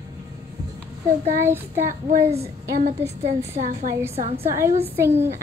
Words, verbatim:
So guys, that was Amethyst and Sapphire song. So I was singing